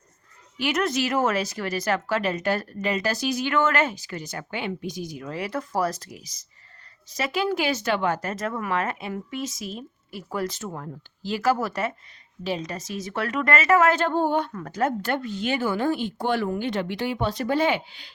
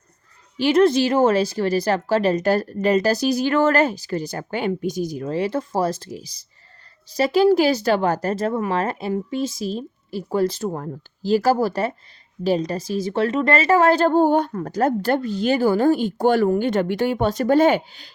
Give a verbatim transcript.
ये जो ज़ीरो हो रहा है इसकी वजह से आपका डेल्टा डेल्टा सी ज़ीरो हो रहा है, इसकी वजह से आपका एम पी सी ज़ीरो हो रहा है। ये तो फर्स्ट केस। सेकेंड केस जब आता है जब हमारा M P C equals to one होता है। ये कब होता है? Delta C is equal to delta Y जब होगा, मतलब जब ये दोनों इक्वल होंगे जब भी तो ये पॉसिबल है।